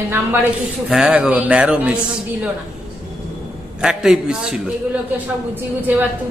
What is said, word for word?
নাম্বারে কিছু হ্যাঁ গো ন্যারো মিস দিল না, একটাই পিস ছিল। এগুলোকে সব গুছিয়ে গুছিয়ে এবার